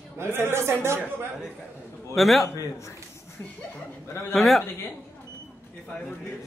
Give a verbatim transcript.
centre centre ma'am ma'am